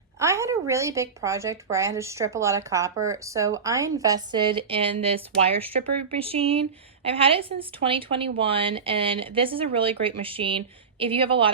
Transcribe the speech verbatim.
I had a really big project where I had to strip a lot of copper, so I invested in this wire stripper machine. I've had it since twenty twenty-one, and this is a really great machine. If you have a lot